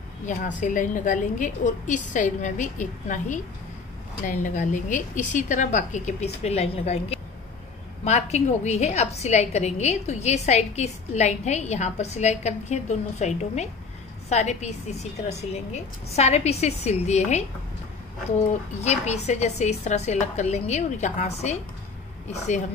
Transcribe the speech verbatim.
यहाँ से लाइन लगा लेंगे और इस साइड में भी इतना ही लाइन लगा लेंगे। इसी तरह बाकी के पीस पे लाइन लगाएंगे। मार्किंग हो गई है, अब सिलाई करेंगे। तो ये साइड की लाइन है, यहाँ पर सिलाई करनी है दोनों साइडों में। सारे पीस इसी तरह सिलेंगे। सारे पीसेस सिल दिए हैं, तो ये पीस है जैसे इस तरह से अलग कर लेंगे और यहाँ से इसे हम